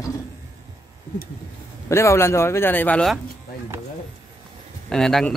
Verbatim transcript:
Bữa đấy vào lần rồi, bây giờ lại vào nữa. Đang